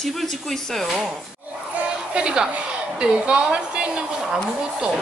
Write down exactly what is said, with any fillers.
집을 짓고 있어요. 혜리가 내가 할 수 있는 건 아무것도 없어.